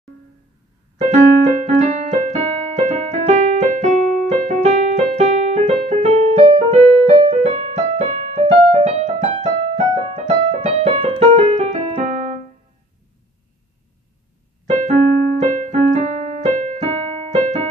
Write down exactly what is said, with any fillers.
(no speech)